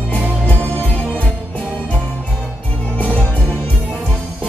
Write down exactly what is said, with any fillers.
(no speech)